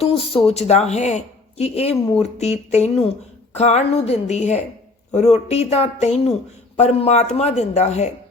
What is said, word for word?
ਤੂੰ ਸੋਚਦਾ ਹੈ ਕਿ ਇਹ ਮੂਰਤੀ ਤੈਨੂੰ ਖਾਣ ਨੂੰ ਦਿੰਦੀ ਹੈ। ਰੋਟੀ ਤਾਂ ਤੈਨੂੰ ਪਰਮਾਤਮਾ ਦਿੰਦਾ ਹੈ।